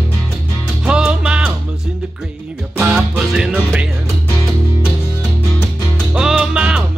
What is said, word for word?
Oh, mama's in the grave, your papa's in the pen.